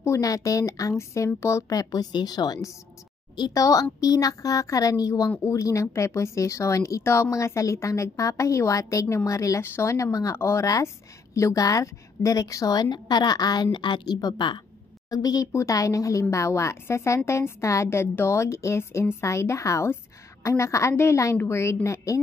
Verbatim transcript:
po natin ang simple prepositions. Ito ang pinakakaraniwang uri ng preposition. Ito ang mga salitang nagpapahiwatig ng mga relasyon ng mga oras, lugar, direksyon, paraan, at iba pa. Magbigay po tayo ng halimbawa. Sa sentence na, the dog is inside the house, ang naka-underlined word na in